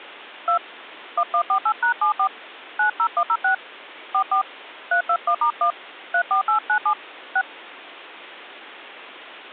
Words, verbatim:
(no speech)